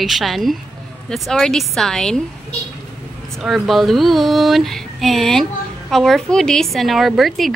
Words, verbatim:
That's our design. It's our balloon and our foodies and our birthday